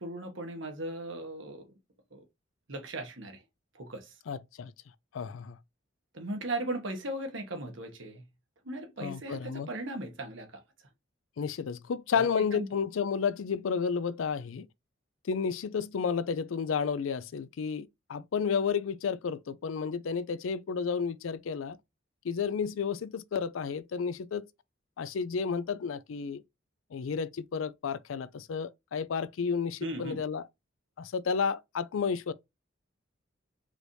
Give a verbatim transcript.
पूर्णपणे माझं अ, लक्ष असणार आहे, फोकस. अच्छा, अच्छा. हां, हां, हां. तर म्हटलं, "अरे, पण पैसे वगैरे नाही का महत्त्वाचे?" तर म्हणाले, हां, "पैसे बरं त्याचा मग? परिणाम आहे चांगल्या कामाचा." निश्चितच. खूप छान पैसे म्हणजे कम तुमच्या मुलाची जी प्रगल्भता आहे, ती निश्चितच तुम्हाला त्याच्यातून जाणवली असेल, की आपण व्यावहारिक विचार करतो, पण म्हणजे त्याने त्याच्याही पुढे जाऊन विचार केला, की जर मी व्यवस्थितच करत आहे, तर निश्चितच असे जे म्हणतात ना, की हिऱ्याची परख पारख्याला, तसं काही पारखी येऊन हं, निश्चितपणे हं. त्याला असं त्याला आत्मविश्वास